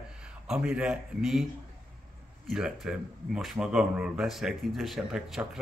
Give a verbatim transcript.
amire mi, illetve most magamról beszélek, idősebbek csak